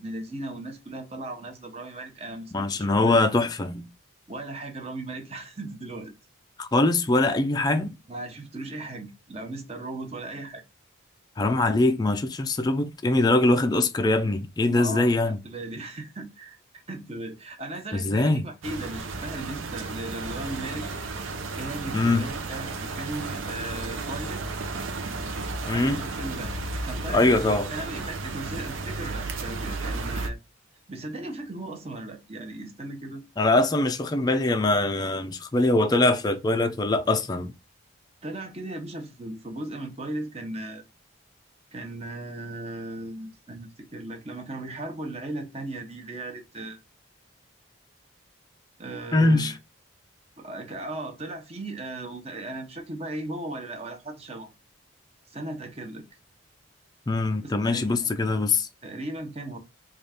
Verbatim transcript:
ابن لذينه والناس كلها طالعه مناسبه برامي مالك، انا ما عشان مستنيش هو ولا تحفة. ولا حاجه رامي مالك لحد دلوقتي. خالص ولا أي حاجة. ما شفتلوش اي حاجه، لا مستر روبوت ولا اي حاجه. حرام عليك، ما شفتش مستر روبوت؟ ايمي ده راجل واخد اوسكار يا ابني، ايه ده ازاي اه خدت يعني؟ بالي. خدت بالي. انا عايز اقول لك الحاجه ازاي؟ الوحيده اللي شفتها لمستر لرامي مالك كانت اللي امم. هي بتاعت في فيلم سبونجر. اكيد شفت امم. الفيلم ده. والله ايوه بص طبعا. انا بقيت افتكر افتكر يعني، بصدقني فاكر هو اصلا ولا لا، يعني استنى كده. انا اصلا مش واخد بالي، ما مش واخد بالي هو طلع في تويلايت ولا لا اصلا. طلع كده يا باشا في في جزء من تويلت، كان كان آه، استنى افتكر لك لما كانوا بيحاربوا العيلة التانية دي اللي هي عيلة ماشي. اه اه آه، طلع فيه آه وت- انا مش فاكر بقى ايه هو ولا لا، ولا حد شبهه. استنى اتاكد لك. امم. بس طب ماشي، بص تقريبا كده بص. تقريبا كان هو.